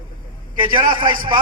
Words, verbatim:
que जरा सा इस बात